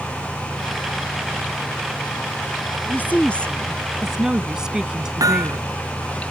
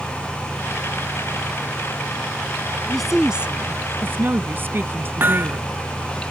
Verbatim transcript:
You see, sir, it's no use speaking to the bailiff.